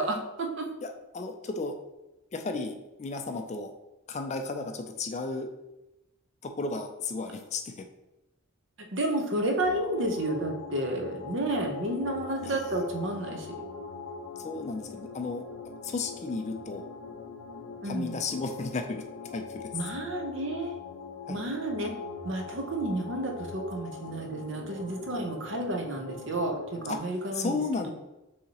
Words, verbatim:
いや、あの、ちょっと、やはり皆様と考え方がちょっと違うところがすごいありまして。でもそれがいいんですよ。だって、ねえ、みんな同いや、じだったらつまんないし。そうなんですけど、あの、組織にいると、はみ出うん。し物になるタイプです。まあね、はい。まあね、まあ特に日本だとそうかもしれないですね。私実は今海外なんですよ。というかアメリあ、カなんでそうなんすけど。